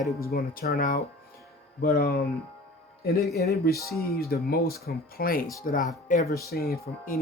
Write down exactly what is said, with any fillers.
it was going to turn out. But um, and it, and it receives the most complaints that I've ever seen from any